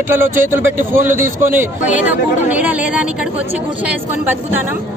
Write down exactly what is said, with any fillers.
చేతులు పెట్టి ఫోన్లు తీసుకొని ఏదో కూటు నీడ లేదా అని ఇక్కడికి వచ్చి గుడిసె వేసుకొని బతుకుతాం.